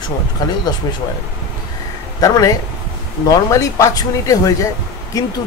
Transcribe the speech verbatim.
সময়, খালিও দশ মিনিট সময় লাগে। তার মানে নর্মালি পাঁচ মিনিটে হয়ে যায়, কিন্তু